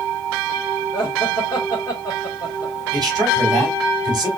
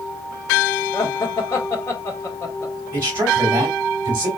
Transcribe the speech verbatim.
It struck her that, consider